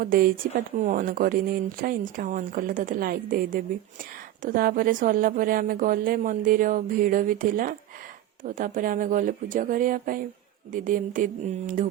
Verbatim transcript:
ଦେଇଛି ବଟ୍ ମୁଁ ଅନ୍ କରିନି ଇନଷ୍ଟା ଇନଷ୍ଟା ଅନ୍ କଲେ ତତେ ଲାଇକ୍ ଦେଇଦେବି। ତ ତାପରେ ସରିଲା ପରେ ଆମେ ଗଲେ, ମନ୍ଦିର ଭିଡ଼ ବି ଥିଲା। ତ ତାପରେ ଆମେ ଗଲେ ପୂଜା କରିବା ପାଇଁ। ଦିଦି ଏମିତି ଧୂପ